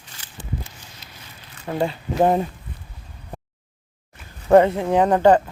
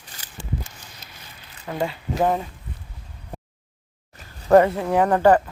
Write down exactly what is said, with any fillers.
കണ്ടേ, ഇതാണ് ഞാൻ നട്ട